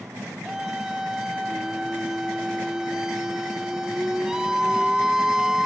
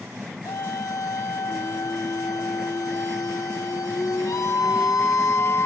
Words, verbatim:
(no speech)